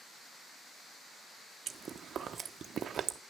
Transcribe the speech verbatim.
(no speech)